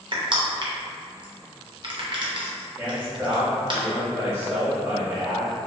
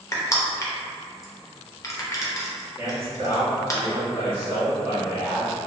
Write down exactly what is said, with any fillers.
Next stop, Young Thyself by Bad.